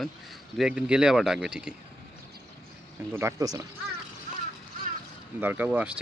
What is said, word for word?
দু একদিন গেলে আবার ডাকবে ঠিকই, কিন্তু ডাকতেছে না। দারকাবু আসছে।